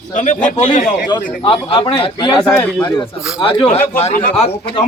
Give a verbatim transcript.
તમે પોલીસ આપણે પીઆઈ સાહેબ આજો